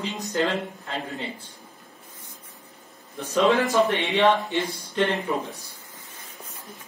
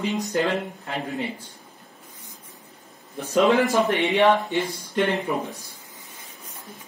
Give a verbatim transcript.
being seven and remains. The surveillance of the area is still in progress.